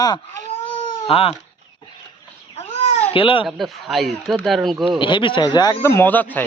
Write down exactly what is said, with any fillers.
হ্যাঁ কেলো সাইজ তো দারুণ গো, হেভি সাইজ, একদম মজার সাইজ।